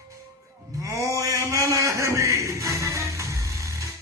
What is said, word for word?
No, Yemen.